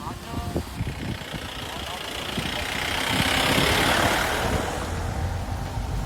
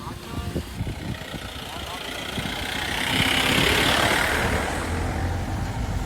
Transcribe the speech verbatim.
(no speech)